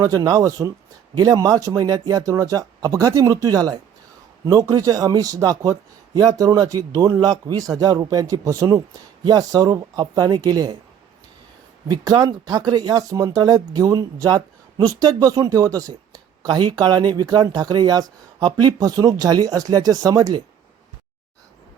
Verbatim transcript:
तरुणाचं नाव असून गेल्या मार्च महिन्यात या तरुणाचा अपघाती मृत्यू झाला आहे। नोकरीचे आमिष दाखवत या तरुणाची दोन लाख वीस हजार रुपयांची फसवणूक या सर्व आरोपीने केली आहे। विक्रांत ठाकरे यास मंत्रालयात घेऊन जात नुसतेच बसून ठेवत असे। काही काळाने विक्रांत ठाकरे यास आपली फसवणूक झाली असल्याचे समजले।